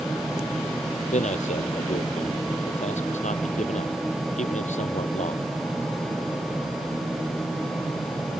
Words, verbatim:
Very nice, yeah, I do agree. Uh, sometimes even if even if someone's off